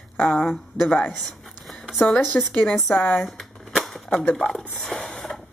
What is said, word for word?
uh, device. So let's just get inside of the box.